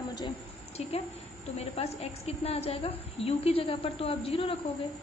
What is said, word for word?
मुझे, ठीक है। तो मेरे पास x कितना आ जाएगा, u की जगह पर तो आप जीरो रखोगे,